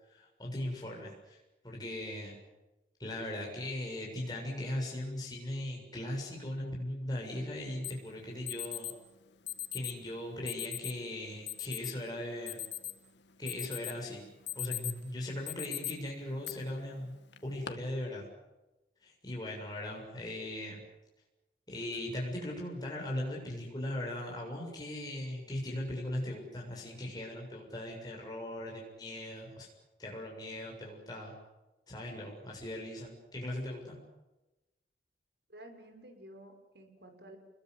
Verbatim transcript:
otro informe, porque la verdad que Titanic es así un cine clásico, una película vieja, y te juro que ni yo, que ni yo creía que, que eso era de, que eso era así. O sea, yo siempre me creí que Jack Rose era una, una historia de verdad. Y bueno, ¿verdad? Eh, y también te quiero preguntar, hablando de películas, ¿verdad? ¿A vos qué, qué estilo de películas te gustan? Así, ¿qué género te gusta de terror, de miedo? O sea, terror o miedo, ¿te gusta? ¿Sabes? Luego, así de lisa. ¿Qué clase te gusta? Realmente yo, en cuanto al